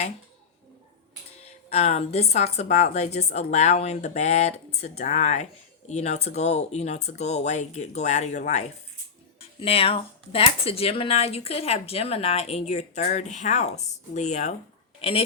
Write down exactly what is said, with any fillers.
Okay. Um, this talks about like just allowing the bad to die, you know, to go, you know, to go away, get go out of your life. Now, back to Gemini, you could have Gemini in your third house, Leo. And if